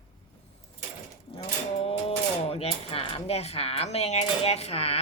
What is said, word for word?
โอ้โหยายขามยายขามมันยังไงเนี่ยยายขาม